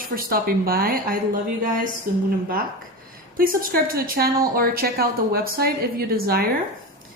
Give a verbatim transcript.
for stopping by. I love you guys to the moon and back. Please subscribe to the channel or check out the website if you desire.